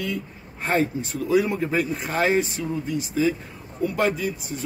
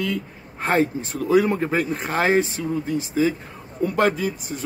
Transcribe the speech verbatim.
Heid niet. So de oorlog gebruikt met gaai, Suru dienst ik, om bij dit